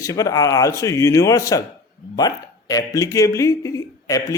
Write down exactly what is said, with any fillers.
principle are also universal but applicably applicable